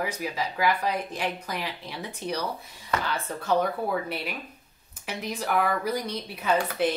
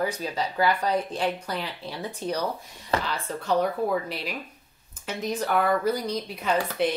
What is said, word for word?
We have that graphite, the eggplant, and the teal, uh, so color coordinating. And these are really neat because they